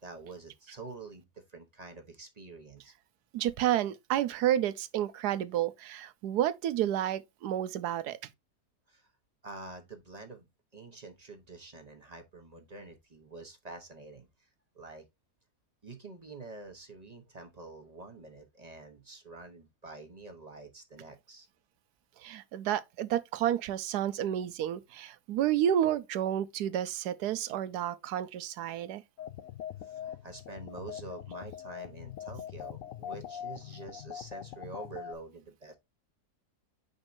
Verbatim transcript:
That was a totally different kind of experience. Japan, I've heard it's incredible. What did you like most about it? Uh, the blend of ancient tradition and hypermodernity was fascinating. Like, you can be in a serene temple one minute and surrounded by neon lights the next. That that contrast sounds amazing. Were you more drawn to the cities or the countryside? I spend most of my time in Tokyo, which is just a sensory overload in the best.